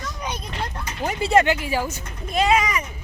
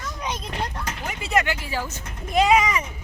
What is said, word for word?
ઓય બીજા ભેગી જાઉં છું.